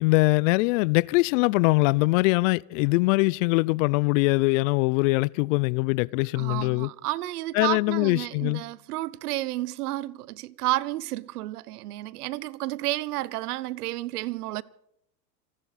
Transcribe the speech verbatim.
இந்த நெறைய டெக்கரேஷன்லாம் பண்ணுவாங்கல்ல, அந்த மாரி ஆனா இது மாரி விஷயங்களுக்கு பண்ண முடியாது. ஏன்னா ஒவ்வொரு இலைக்கு உட்காந்து எங்க போய் டெக்கரேஷன் ஆமா. பண்றது? ஆனா இது வேற என்ன மாரி காட்டுனாங்கங்க. விஷயங்கள்? இந்த ஃப்ரூட் கிரேவிங்ஸ்லாம் இருக்கும். சி கார்விங்ஸ் இருக்கும்ல. என எனக்கு எனக்கு இப்ப கொஞ்சம் கிரேவிங்கா இருக்கு. அதனால நான் கிரேவிங் கிரேவிங்ன்னு